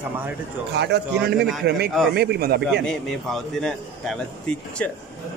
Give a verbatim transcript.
සමහරට කාටවත් කියනවනේ මේ ක්‍රමේ ක්‍රමේ පිළිබඳව අපි කියන්නේ මේ මේ පවතින පැවතිච්ච